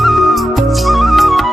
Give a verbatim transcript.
(no speech)